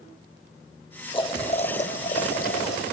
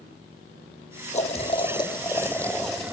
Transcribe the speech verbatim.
(no speech)